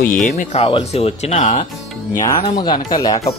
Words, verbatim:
ఏమి కావాల్సి వచ్చినా జ్ఞానము గనక లేకపోతే